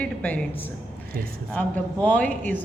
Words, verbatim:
parents. Yes, yes. Uh, the boy is